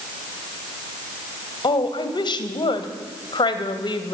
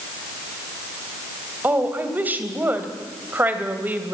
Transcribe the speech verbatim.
"Oh, I wish you would!" cried the relieved